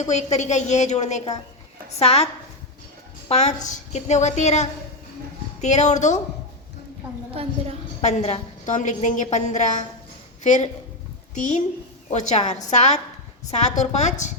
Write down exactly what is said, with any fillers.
देखो एक तरीका ये है जोड़ने का, सात पाँच कितने होगा, तेरह, तेरह और दो पंद्रह, पंद्रह, तो हम लिख देंगे पंद्रह। फिर तीन और चार सात, सात और पाँच